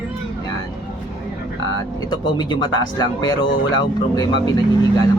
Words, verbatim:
Yan. At ito po medyo mataas lang pero wala akong problema, pinahihiga lang